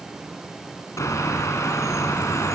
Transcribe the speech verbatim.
(no speech)